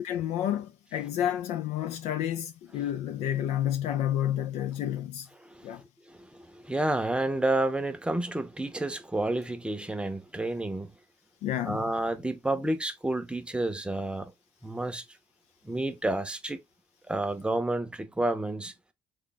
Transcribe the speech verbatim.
And more exams and more studies will they will understand about that uh, children's. Yeah. Yeah, and uh, when it comes to teachers' qualification and training, Yeah. uh, the public school teachers uh, must meet uh, strict uh, government requirements